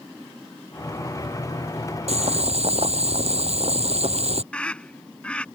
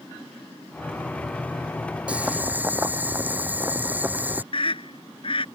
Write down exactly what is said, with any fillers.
(no speech)